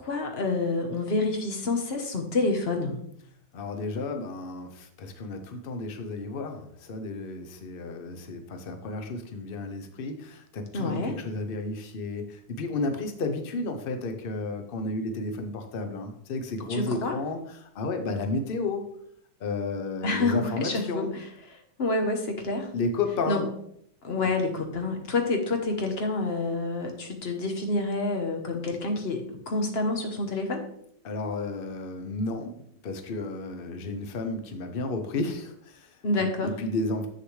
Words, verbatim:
Pourquoi, heu, on vérifie sans cesse son téléphone? Alors déjà, ben, f parce qu'on a tout le temps des choses à y voir. Ça dé c'est, heu, c'est enfin, c'est la première chose qui me vient à l'esprit. Tu as toujours quelque Ouais. chose à vérifier et puis on a pris cette habitude en fait avec, heu, quand on a eu les téléphones portables, hein. Tu sais avec ces Tu gros crois? écrans. Ah ouais, bah, la météo, heu, les Ouais, j'avoue. informations, Ouais, ouais, c'est clair. les copains. Donc ouais, les copains. Toi, tu es toi, tu es quelqu'un, heu, tu te définirais, heu, comme quelqu'un qui est constamment sur son téléphone? Alors, heu, non, parce que, heu, j'ai une femme qui m'a bien repris et et D'accord. puis des enf